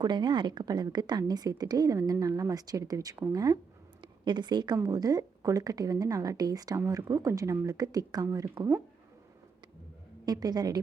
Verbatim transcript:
கூடவே அரைக்கப்பளவுக்கு தண்ணி சேர்த்துட்டு இதை வந்து நல்லா மசிச்சு எடுத்து வச்சுக்கோங்க. இது சேர்க்கும் போது கொழுக்கட்டை வந்து நல்லா டேஸ்ட்டாகவும் இருக்கும், கொஞ்சம் நம்மளுக்கு திக்காகவும் இருக்கும். இப்போ இதை ரெடி